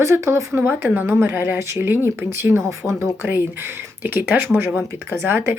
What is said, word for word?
зателефонувати на номер гарячої лінії Пенсійного фонду України, який теж може вам підказати,